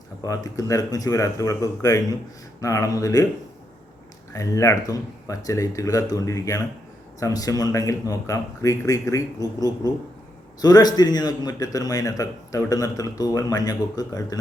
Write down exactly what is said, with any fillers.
അപ്പോൾ ആ തിക്കും തിരക്കും ശിവരാത്രി വിളക്കൊക്കെ കഴിഞ്ഞു. നാളെ മുതൽ എല്ലായിടത്തും പച്ച ലൈറ്റുകൾ കത്തുകൊണ്ടിരിക്കുകയാണ്. സംശയമുണ്ടെങ്കിൽ നോക്കാം. ക്രീ ക്രീ ക്രീ ക്രൂ ക്രൂ ക്രൂ. സുരേഷ് തിരിഞ്ഞു നോക്കി മുറ്റത്തൊരു മൈന തവിട്ട് നിറത്തിൽ തൂവൽ മഞ്ഞക്കൊക്ക് കഴുത്തിന്